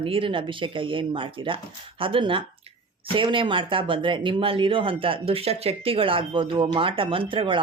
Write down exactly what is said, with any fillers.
ನೀರಿನ ಅಭಿಷೇಕ ಏನು ಮಾಡ್ತೀರಾ ಅದನ್ನು ಸೇವನೆ ಮಾಡ್ತಾ ಬಂದರೆ ನಿಮ್ಮಲ್ಲಿರೋ ಅಂಥ ದುಷ್ಟ ಶಕ್ತಿಗಳಾಗ್ಬೋದು, ಮಾಟ ಮಂತ್ರಗಳು